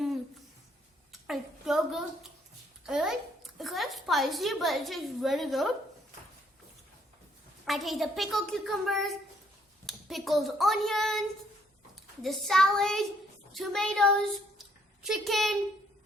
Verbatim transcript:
It's so good. I like, it's kind of spicy, but it tastes really good. I taste the pickled cucumbers, pickled onions, the salad, tomatoes, chicken,